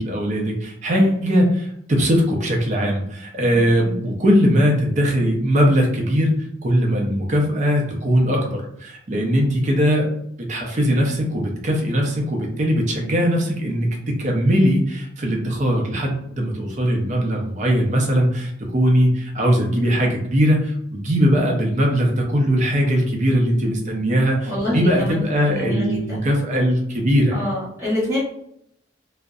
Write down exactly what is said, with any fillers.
لأولادِك، حاجة تبسطكم بشكل عام، آآ وكل ما تدّخري مبلغ كبير، كل ما المكافأة تكون أكبر، لإن أنتِ كده بتحفّزي نَفْسِك وبتكافئي نَفْسِك، وبالتالي بتشجّعي نَفْسِك إنِّك تكمّلي في الادّخار لحد ما توصلي لمبلغ معيّن مثلًا تكوني عاوزة تجيبي حاجة كبيرة، وتجيبي بقى بالمبلغ ده كُلّه الحاجة الكبيرة اللي أنتِ مستنياها، ودي والله بقى كلامك تبقى جميلة جدًا. المكافأة الكبيرة يعني. آه، الاتنين